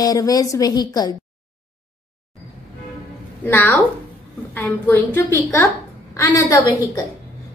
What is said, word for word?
Airways vehicle. Now I am going to pick up another vehicle.